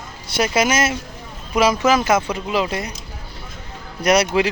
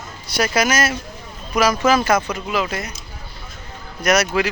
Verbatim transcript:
সেখানে পুরান পুরান কাপড়গুলো ওঠে, যারা গরিব